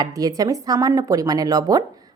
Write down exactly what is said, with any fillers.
আর দিয়েছি আমি সামান্য পরিমাণে লবণ।